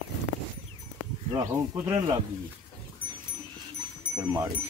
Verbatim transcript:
राहों कुतरन लग गई फिर माड़ी